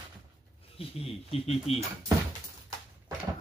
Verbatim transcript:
Hee hee hee hee.